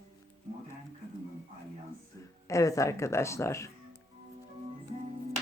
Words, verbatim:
Evet arkadaşlar.